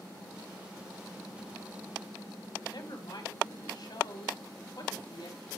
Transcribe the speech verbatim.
Never mind the show. What the heck?